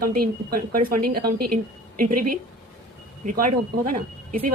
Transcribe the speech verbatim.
County corresponding accounting entry भी record हो, होगा ना। इसी